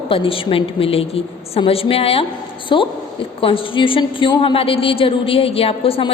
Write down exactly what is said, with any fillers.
Punishment मिलेगी। समझ में आया? सो कॉन्स्टिट्यूशन क्यों हमारे लिए ज़रूरी है ये आपको समझ